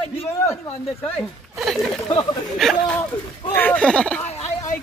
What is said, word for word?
भन्दैछ है।